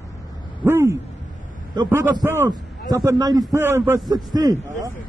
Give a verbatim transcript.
Read the book of Psalms, chapter ninety-four and verse sixteen. Uh-huh.